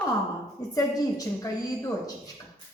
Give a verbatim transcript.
Мама, і ця дівчинка, її дочечка.